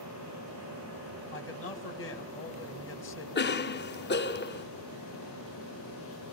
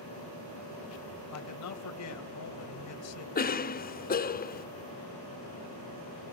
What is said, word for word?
I could not forget all that he had said.